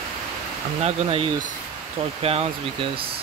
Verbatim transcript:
I'm not gonna use twelve pounds because